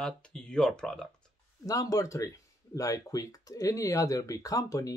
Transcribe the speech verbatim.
not your product. Number three, like with any other big company,